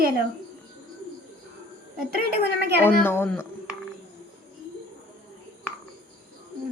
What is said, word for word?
എത്ര ഒന്ന് ഒന്ന്